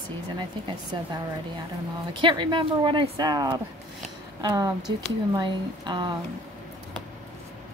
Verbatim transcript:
season. I think I said that already. I don't know. I can't remember what I said. Um, do keep in mind, um,